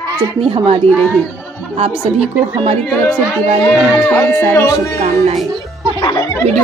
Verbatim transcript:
जितनी हमारी रही। आप सभी को हमारी तरफ से दिवाली की ढेर सारी शुभकामनाएं। वीडियो